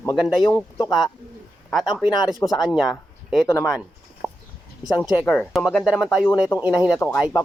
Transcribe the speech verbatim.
maganda yung tuka. At ang pinaris ko sa kanya, ito naman, isang checker. So, maganda naman tayo na itong inahin na to kahit pa